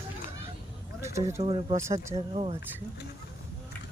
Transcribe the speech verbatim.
ছোট ছোট করে বসার জায়গাও আছে।